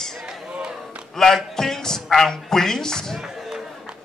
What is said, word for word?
like kings and queens,